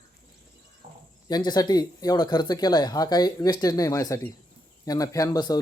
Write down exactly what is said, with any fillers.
यांच्यासाठी एवढा खर्च केला आहे, हा काही वेस्टेज नाही माझ्यासाठी. यांना फॅन बसव